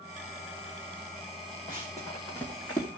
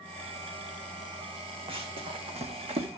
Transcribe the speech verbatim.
(no speech)